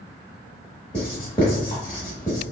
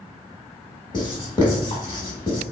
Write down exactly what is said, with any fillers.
(no speech)